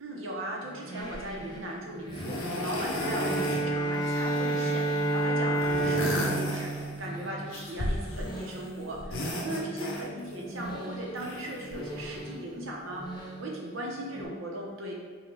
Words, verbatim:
嗯，有啊，就之前我在云南住民宿，老板就带我们去尝蓝菜做的蟹，然后还讲了很多相关的故事，感觉吧就体验了一次本地生活。那这些本地体验项目会对当地社区有些实际影响吗？我也挺关心这种活动对